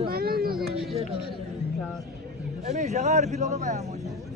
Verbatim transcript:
Emin, j'arrive, puis l'on va